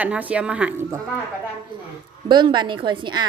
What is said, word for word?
อันเฮาสิเอามาให้บ่เบิ่งบัดนี้ข่อยสิอ่าน